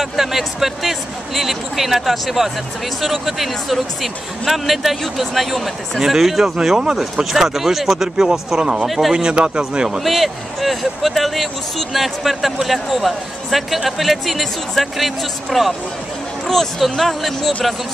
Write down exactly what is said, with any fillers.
Актами експертиз Лілі Пухи і Наташі Вазерцевої сорок один і сорок сім нам не дають ознайомитися. Не дають ознайомитись? Почекайте, ви ж потерпіла сторона, вам повинні дати ознайомитись. Ми подали у суд на експерта Полякова. Апеляційний суд закрив цю справу. Просто наглим образом